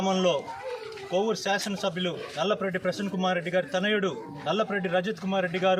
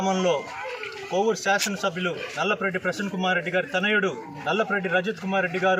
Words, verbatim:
గ్రామంలో కోవూరు శాసనసభ్యులు నల్లపరెడ్డి ప్రసన్న కుమార్ రెడ్డి గారి తనయుడు నల్లపరెడ్డి రజత్ కుమార్ రెడ్డి గారు